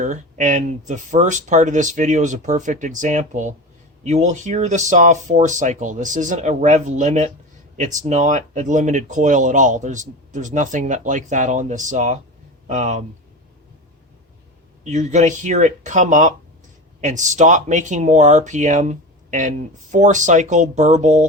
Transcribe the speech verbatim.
and the first part of this video is a perfect example. You will hear the saw four cycle. This isn't a rev limit. It's not a limited coil at all. There's there's nothing that like that on this saw. Um, you're going to hear it come up and stop making more R P M and four cycle burble